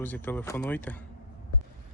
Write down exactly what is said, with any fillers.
Друзі, телефонуйте.